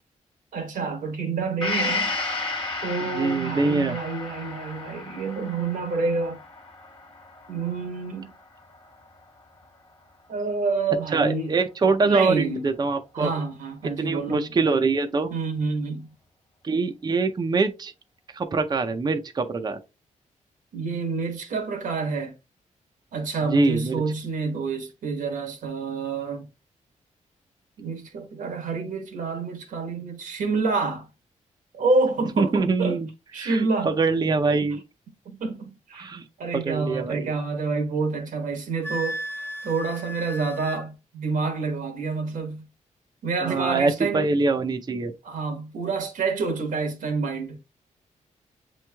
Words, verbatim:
अच्छा, बठिंडा नहीं है। तो जी नहीं भाई है। भाई भाई भाई भाई, ये तो ढूंढना पड़ेगा। हम्म, अ, अच्छा, भाई। एक छोटा सा और नहीं। हिंट देता हूँ आपको, हाँ अब हाँ हाँ जी, इतनी बोलो। मुश्किल हो रही है तो, हम्म हम्म हम्म। कि ये एक मिर्च का प्रकार है, मिर्च का प्रकार। ये मिर्च का प्रकार है। अच्छा, जी मुझे मिर्च। सोचने दो इस पे जरा सा। मिर्च का प्रकार है, हरी मिर्च, लाल मिर्च, काली मिर्च, शिमला। ओह शिमला। पकड़ लिया भाई। अरे पकड़ क्या लिया बात है, भाई। क्या बात है भाई, बहुत अच्छा भाई, इसने तो थोड़ा सा मेरा ज्यादा दिमाग लगवा दिया मतलब। मेरा हाँ, दिमाग इस ऐसी टाइम, पहेलियां होनी चाहिए। हाँ, पूरा स्ट्रेच हो चुका है इस टाइम माइंड।